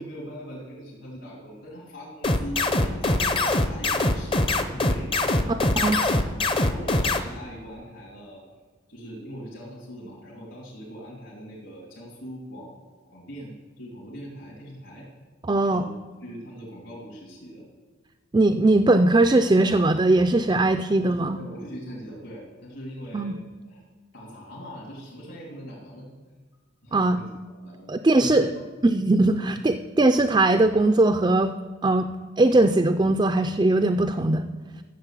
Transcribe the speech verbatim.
没有办法的那个情况去打工，但他发工资，阿姨给我安排了，就是因为我是江浙苏的嘛，然后当时给我安排了那个江苏广广电，就是广播电视台电视台，然哦，后去他们的广告部实习的。你你本科是学什么的？也是学 I T 的吗？我是学计算机的，对，但是因为嗯打杂嘛，就是什么专业不能打杂呢？啊，没办法。呃电视电电视台的工作和呃 agency 的工作还是有点不同的。